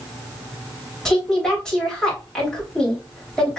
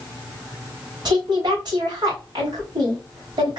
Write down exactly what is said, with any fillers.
Take me back to your hut and cook me, then